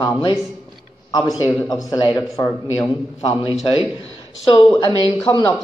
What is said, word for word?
families. Obviously, I was delighted for my own family too. So, I mean, coming up